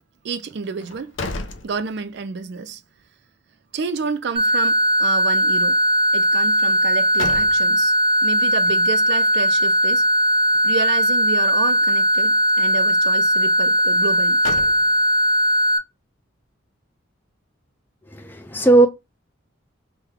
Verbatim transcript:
each individual, government, and business. Change won't come from uh, one hero, it comes from collective actions. Maybe the biggest lifestyle shift is realizing we are all connected and our choice ripple globally. So,